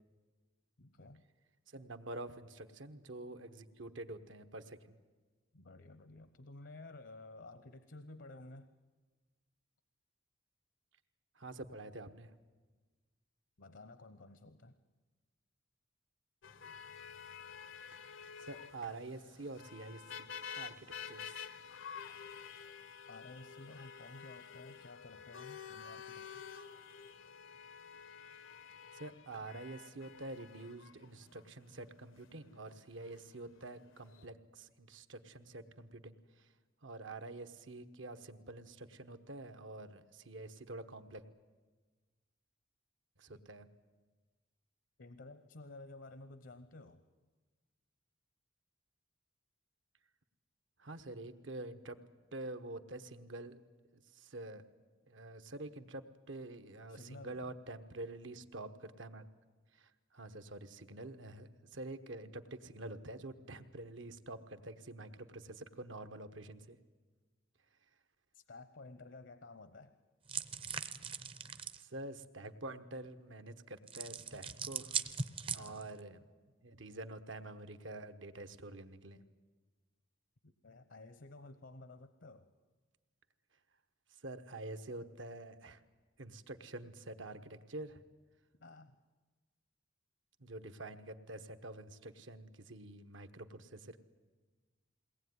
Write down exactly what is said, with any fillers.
तो sir number of instruction जो executed होते हैं पर सेकेंड। बढ़िया बढ़िया। तो तुमने यार आर्किटेक्चर्स भी पढ़े होंगे। हाँ सर, पढ़ाए थे आपने। बताना कौन कौन सा होता है। Sir are I S C और सी I S C architectures. Are I S C का कौन क्या होता है, क्या करते हैं sir? Are I S C होता है रिड्यूस्ड इंस्ट्रक्शन सेट कंप्यूटिंग, और सी आई एस सी होता है कम्प्लेक्स इंस्ट्रक्शन सेट कंप्यूटिंग। और आर आई एस सी क्या सिंपल इंस्ट्रक्शन होता है, और सी आई एस सी थोड़ा कॉम्प्लेक्स होता है। इंटरप्ट्स वगैरह के बारे में कुछ जानते हो? हाँ सर, एक इंटरप्ट वो होता है सिंगल सर एक इंटरप्ट सिंगल और टेम्परेली स्टॉप करता है। मैं हाँ सर सॉरी सिग्नल सर एक इंटरप्ट एक सिग्नल होता है जो टेम्परेली स्टॉप करता है किसी माइक्रो प्रोसेसर को नॉर्मल ऑपरेशन से। स्टैक पॉइंटर का क्या काम होता है? सर स्टैक पॉइंटर मैनेज करता है स्टैक को, और रीज़न होता है मेमोरी का डेटा स्टोर करने के लिए। आई एस ए का फुल फॉर्म बना सकते हो? सर आई एस ए होता है इंस्ट्रक्शन सेट आर्किटेक्चर, जो डिफाइन करता है सेट ऑफ इंस्ट्रक्शन किसी माइक्रो प्रोसेसर